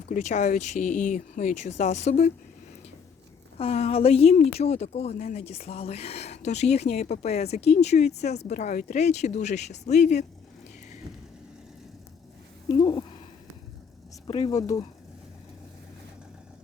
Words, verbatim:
включаючи і миючі засоби. Але їм нічого такого не надіслали. Тож їхня епопея закінчується, збирають речі, дуже щасливі. Ну, з приводу